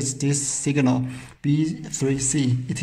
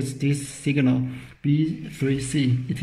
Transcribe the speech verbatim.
this signal B three C. It